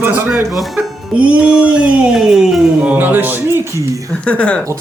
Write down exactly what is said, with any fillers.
Zacnego. Uuu, naleśniki.